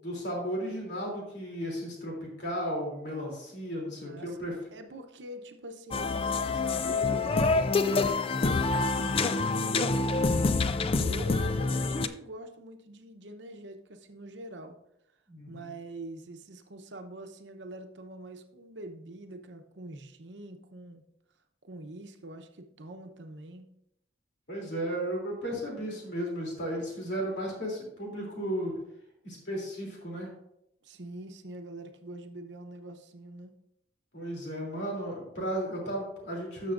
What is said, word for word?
Do sabor original do que esses tropical, melancia, não sei o que, eu prefiro. É porque, tipo assim... eu gosto muito de, de energético, assim, no geral. Hum. Mas esses com sabor, assim, a galera toma mais com bebida, com gin, com, com uísque, eu acho que toma também. Pois é, eu, eu percebi isso mesmo. Eles fizeram mais para esse público específico, né? Sim, sim, a galera que gosta de beber é um negocinho, né? Pois é, mano, pra, eu tava, a gente